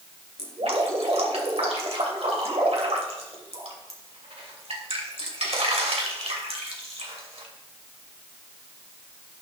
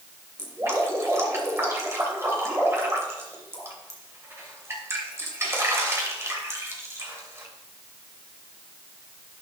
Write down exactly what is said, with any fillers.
(no speech)